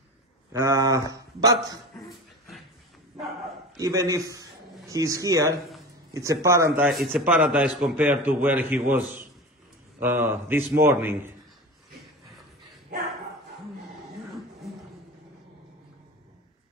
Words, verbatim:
Uh, but even if he's here, it's a paradise. It's a paradise compared to where he was uh, this morning.